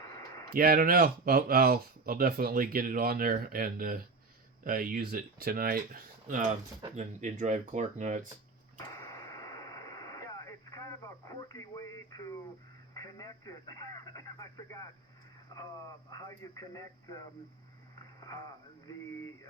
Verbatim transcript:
Yeah, I don't know. I'll I'll, I'll definitely get it on there and uh, uh, use it tonight um, and, and drive Clark nuts. Yeah, it's kind of a quirky way to connect it. I forgot uh, how you connect um, uh, the